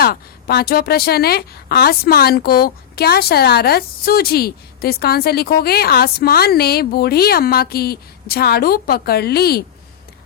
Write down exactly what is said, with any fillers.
पांचवा प्रश्न है आसमान को क्या शरारत सूझी, तो इसका आंसर लिखोगे आसमान ने बूढ़ी अम्मा की झाड़ू पकड़ ली।